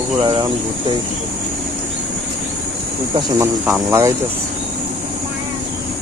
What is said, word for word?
এখন ঘুরতে বুঝতেছে মানুষ ধান লাগাইতেছে।